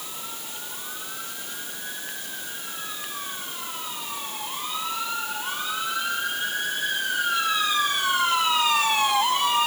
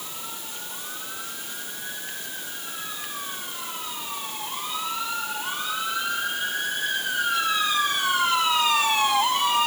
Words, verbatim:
(no speech)